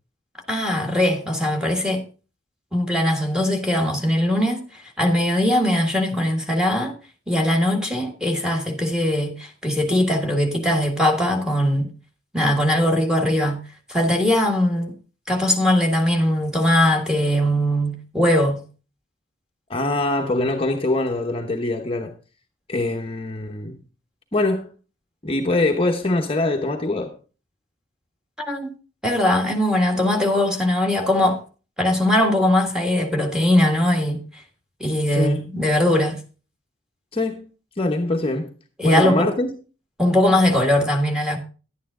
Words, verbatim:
Ah, re, o sea, me parece un planazo. Entonces quedamos en el lunes al mediodía medallones con ensalada y a la noche esas especies de pisetitas, croquetitas de papa con nada, con algo rico arriba. Faltaría mm, capaz sumarle también un tomate, un huevo. Ah, porque no comiste bueno durante el día, claro. Em, bueno, y puede, puede ser una ensalada de tomate y huevo. Ah, es verdad, es muy buena. Tomate, huevo, zanahoria, como para sumar un poco más ahí de proteína, ¿no? Y, y de, Sí, de verduras. sí, dale, me parece bien. Y Bueno, darle un, po- martes. un poco más de color también a la